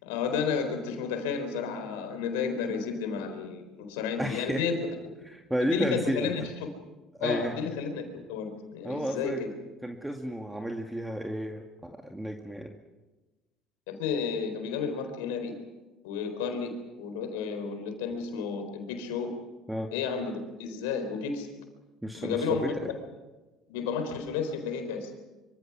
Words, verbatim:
اه، ده انا كنتش متخيل بصراحة ان ده يقدر يسد مع المصارعين دي، يعني ديت. ما دي دي اللي كانت خلتني تمثيل. اشوفه. اه، دي اللي ايوه، خلتني اشوفه برضه، يعني هو ازاي اصلا كده. كان كازمو عامل لي فيها ايه نجم يعني. يا ابني كان بيقابل مارك هنري وكارلي والواد- والتاني اللي اسمه البيج شو. اه، ايه يا عم ده ازاي وبيكسب مش مش وبيقابلهم طبيعي. بيبقى ماتش ثلاثي في دقيقة.